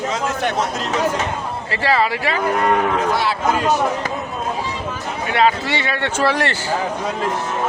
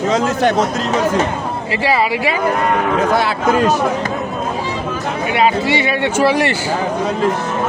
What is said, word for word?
এটা আর এটা আটত্রিশ, এটা আটত্রিশ, এটা চুয়াল্লিশ।